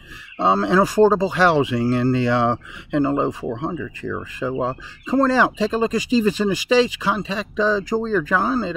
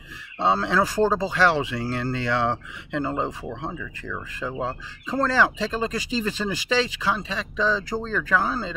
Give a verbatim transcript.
um, and affordable housing in the uh, in the low four hundreds here. So uh, come on out, take a look at Stevenson Estates. Contact uh, Joey or John at